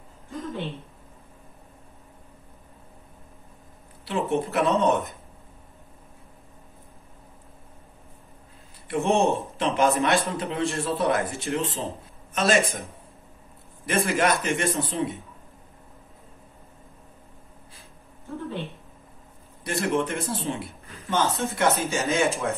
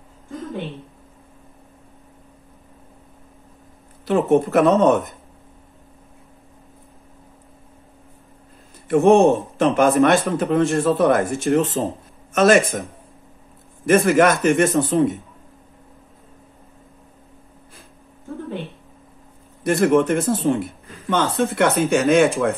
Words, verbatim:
Tudo bem. Trocou para o canal nove. Eu vou tampar as imagens para não ter problema de direitos autorais. E tirei o som. Alexa, desligar T V Samsung. Tudo bem. Desligou a T V Samsung. Mas se eu ficar sem internet, Wi-Fi,